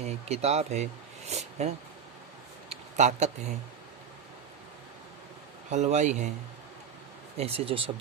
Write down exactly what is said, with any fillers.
है, किताब है, है ना, ताकत है, हलवाई है, ऐसे जो शब्द